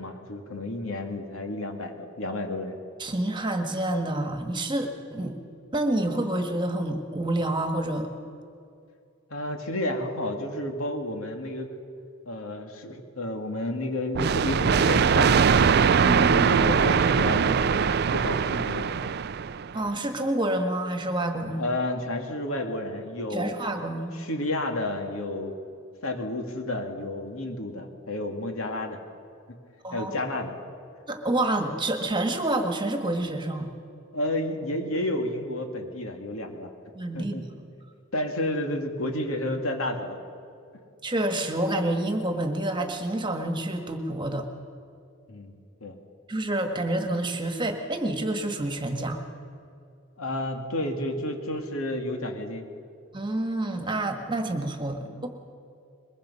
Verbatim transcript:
嘛，就是可能一年里才一两百个，两百个人。挺罕见的。你是，嗯，那你会不会觉得很无聊啊？或者，啊，其实也还好，就是包括我们那个，呃，是呃，我们那个有有几个人他是就是这样子。啊，是中国人吗？还是外国人？嗯，全是外国人，全是有外国人。叙利亚的，有塞浦路斯的，有印度的，还有孟加拉的，还有加纳的。那哇，全全是外国，全是国际学生，呃，也也有英国本地的，有两个，本地的。但是国际学生占大头。确实，我感觉英国本地的还挺少人去读博的，嗯，对。就是感觉可能学费，哎，你这个是属于全奖。啊，对对，就就是有奖学金。嗯，那那挺不错的。不